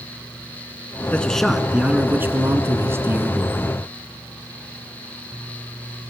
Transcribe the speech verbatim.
Such a shot, the honor of which belonged to his dear boy.